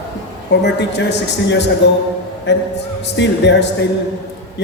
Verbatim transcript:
former teachers sixteen years ago, and still they are still